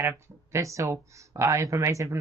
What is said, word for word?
of this all uh, information from